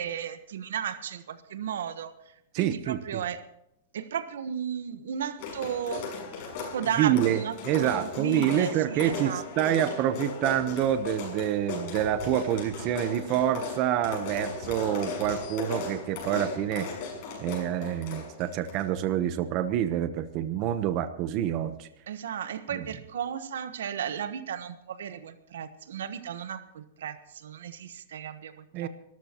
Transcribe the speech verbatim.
ti minaccia in qualche modo. Quindi sì, proprio sì, sì. È, è proprio un, un atto vile, esatto, vile, perché ti stai approfittando de, de, della tua posizione di forza verso qualcuno che, che poi alla fine eh, sta cercando solo di sopravvivere, perché il mondo va così oggi. Esatto, e poi per cosa? Cioè la, la vita non può avere quel prezzo, una vita non ha quel prezzo, non esiste che abbia quel prezzo.